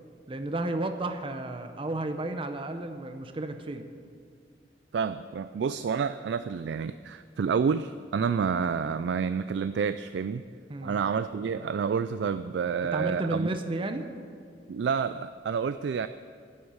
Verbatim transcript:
لان ده هيوضح او هيبين على الاقل المشكله كانت فين. فاهم. بص هو انا انا في يعني في الاول انا ما ما يعني ما كلمتهاش فاهمني. انا عملت ايه؟ انا قلت طيب انت عملت بالمثل يعني؟ لا انا قلت يعني